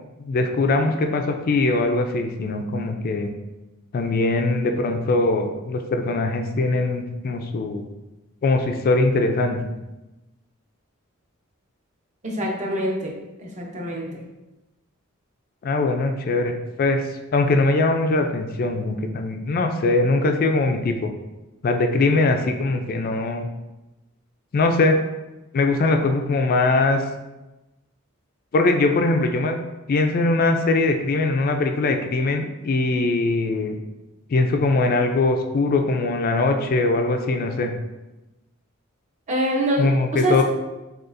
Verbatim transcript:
descubramos qué pasó aquí o algo así, sino como que también de pronto los personajes tienen como su, como su historia interesante. Exactamente, exactamente. Ah, bueno, chévere. Pues, aunque no me llama mucho la atención, como que también, no sé, nunca ha sido como mi tipo. Las de crimen así como que no, no sé, me gustan las cosas como más, porque yo, por ejemplo, yo me pienso en una serie de crimen, en una película de crimen y pienso como en algo oscuro, como en la noche o algo así, no sé. Eh, no, Como o que sea, todo,